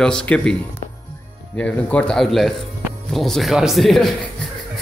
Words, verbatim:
Skippy. Nu even een korte uitleg van onze gastheer.